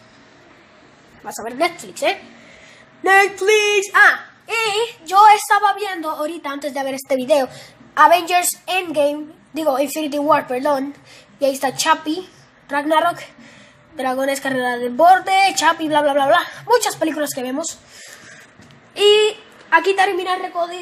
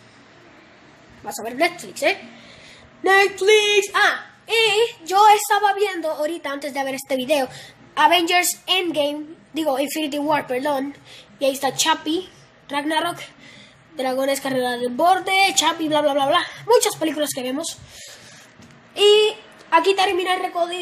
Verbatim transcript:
Vas a ver Netflix, ¿eh? ¡Netflix! Ah, y yo estaba viendo ahorita, antes de ver este video, Avengers Endgame, digo, Infinity War, perdón. Y ahí está Chappie, Ragnarok, Dragones Carrera del Borde, Chappie, bla, bla, bla, bla. Muchas películas que vemos. Y aquí termina el recorrido.